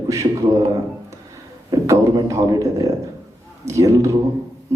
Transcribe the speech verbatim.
ಶುಕ್ರವಾರ government holiday ಇದೆ, ಎಲ್ಲರೂ